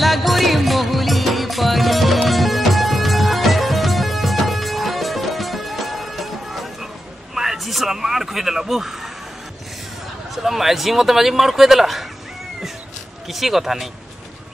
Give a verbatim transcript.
लागोरी मोहुली पानी माझी सला मार खोइदेला बो सला माझी मते माझी मार खोइदेला किसी कथा नहीं।